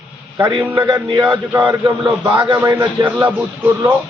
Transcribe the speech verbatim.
కరీంనగర్ నియోజకవర్గంలో భాగమైన చెర్ల బుచ్కూరులో